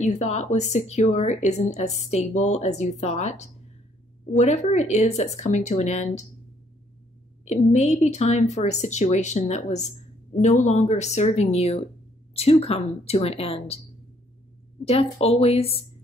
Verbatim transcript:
you thought was secure isn't as stable as you thought, whatever it is that's coming to an end, it may be time for a situation that was no longer serving you to come to an end. Death always